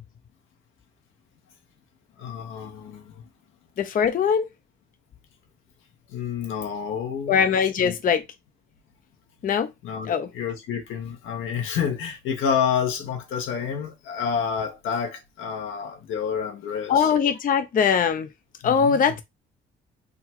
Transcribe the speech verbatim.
Um, The fourth one? Or no, am I just like no? no, Oh. you're sleeping. I mean, because Moktasaim uh, attacked uh, the other Andres. Oh, he tagged them. Oh, that's